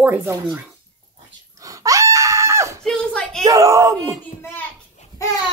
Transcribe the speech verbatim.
or his owner. Ah! She looks like Andy, Andy Mac.